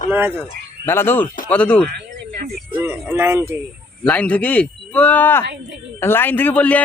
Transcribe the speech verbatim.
মেলা দূর? কত দূর? লাইন থেকে। লাইন থেকে? বাহ, লাইন থেকে বললি